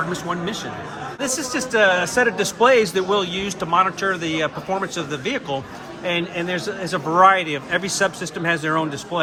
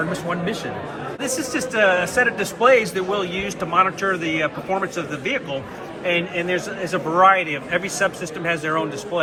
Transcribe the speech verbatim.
Artemis one mission. This is just a set of displays that we'll use to monitor the uh, performance of the vehicle, and, and there's, there's a variety of, every subsystem has their own display.